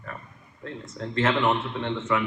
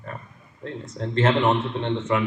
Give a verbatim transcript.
Yeah, very nice. And we have an entrepreneur in the front.